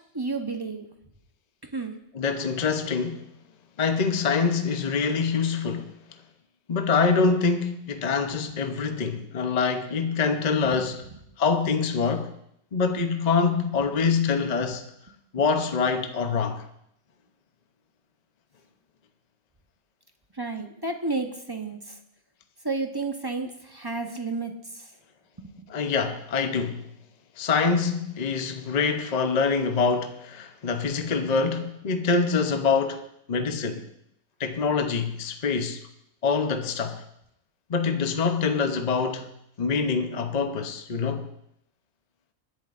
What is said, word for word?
You believe. That's interesting. I think science is really useful, but I don't think it answers everything. Uh, Like, it can tell us how things work, but it can't always tell us what's right or wrong. Right, that makes sense. So you think science has limits? Uh, yeah, I do. Science is great for learning about the physical world. It tells us about medicine, technology, space, all that stuff. But it does not tell us about meaning or purpose, you know?